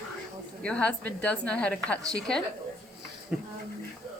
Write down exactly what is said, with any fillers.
Your husband does know how to cut chicken? Um,